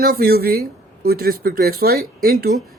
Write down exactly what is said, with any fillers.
of uv with respect to xy into